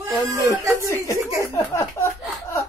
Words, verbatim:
Tandoori chicken.